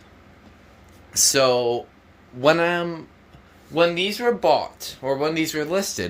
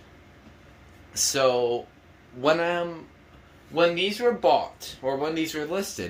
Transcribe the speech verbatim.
So when I'm when these were bought or when these were listed,